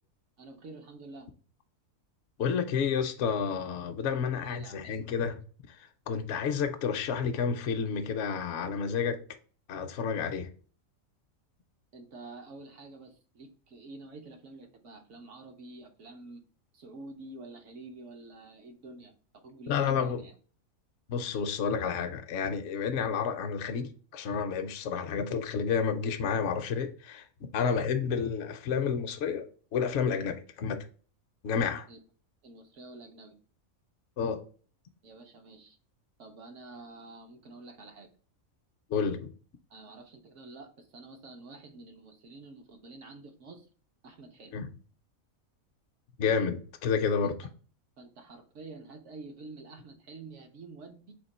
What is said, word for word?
انا بخير الحمد لله. بقول لك ايه يا اسطى؟ بدل ما انا قاعد ايه يا عم؟ زهقان كده، كنت عايزك ترشح لي كام فيلم كده على مزاجك اتفرج عليه. انت اول حاجه بس ليك ايه نوعيه الافلام اللي بتحبها؟ افلام عربي، افلام سعودي ولا خليجي ولا ايه الدنيا؟ اخوك لا لا بالاتنين لا، يعني. بص بص اقول لك على حاجه، يعني ابعدني عن العرق عن الخليجي عشان انا ما بحبش الصراحه الحاجات الخليجيه، ما بتجيش معايا، ما اعرفش ليه. انا بحب الافلام المصريه والافلام الاجنبي عامه، جماعه. المصريه والاجنبي. اه. يا باشا ماشي. طب انا ممكن اقول لك على حاجه. قول لي. انا ما اعرفش انت كده ولا لا، بس انا مثلا واحد من الممثلين المفضلين عندي في مصر احمد حلمي. جامد كده كده برضه. فانت حرفيا هات اي فيلم لاحمد حلمي قديم ودي.